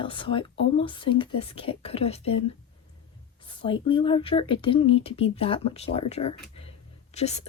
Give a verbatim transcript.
So I almost think this kit could have been slightly larger. It didn't need to be that much larger. Just